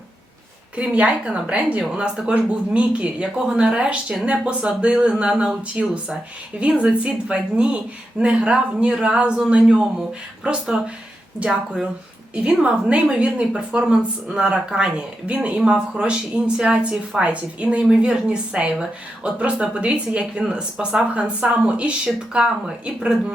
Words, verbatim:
Крім Яйка на бренді, у нас також був Мікі, якого нарешті не посадили на Наутілуса. Він за ці два дні не грав ні разу на ньому. Просто дякую. І він мав неймовірний перформанс на Ракані. Він і мав хороші ініціації файтів, і неймовірні сейви. От просто подивіться, як він спасав Хансаму і щитками, і предметами.